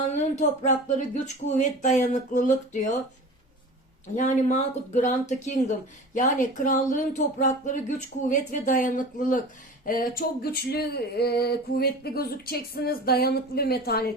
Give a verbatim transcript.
Osmanlı'nın toprakları güç, kuvvet, dayanıklılık diyor. Yani Malkut Grant the Kingdom, yani krallığın toprakları güç, kuvvet ve dayanıklılık. Ee, çok güçlü, e, kuvvetli gözükeceksiniz, dayanıklı ve metanetli.